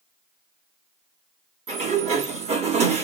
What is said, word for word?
(no speech)